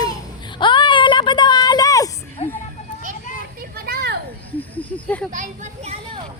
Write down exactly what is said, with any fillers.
Oy, wala pa daw alas! eight forty pa daw! Tayo pa si ano?